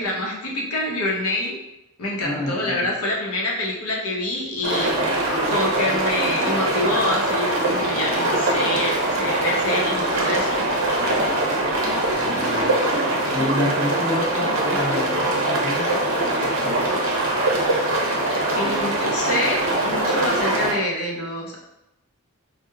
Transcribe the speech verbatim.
La más típica, Your Name, me encantó, la verdad fue la primera película que vi y como que me motivó a seguir como ya series, series y todo eso. Y sé mucho acerca de, de los